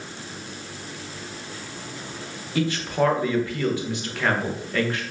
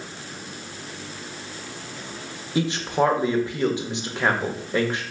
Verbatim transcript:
Each partly appealed to Mister Campbell, anxious.